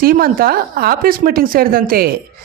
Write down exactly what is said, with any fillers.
team ಅಂತ office meeting ಸೇರಿದಂತೆ